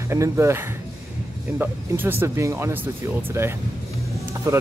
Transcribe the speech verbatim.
And in the in the interest of being honest with you all today, I thought I'd